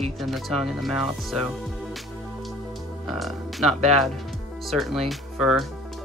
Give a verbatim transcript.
teeth in the tongue and the mouth, so uh, not bad, certainly, for